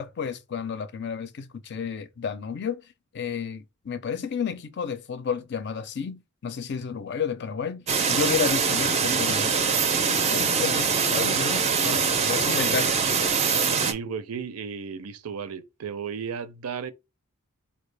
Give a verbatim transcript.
Pues cuando la primera vez que escuché Danubio, eh, me parece que hay un equipo de fútbol llamado así, no sé si es de Uruguay o de Paraguay, y yo hubiera dicho, Sí, güey, eh, listo, vale. Te voy a dar